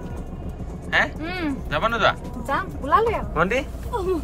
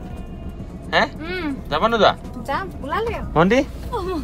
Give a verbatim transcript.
হে যাবা নোযোৱা যাম ওলালে ভণ্টি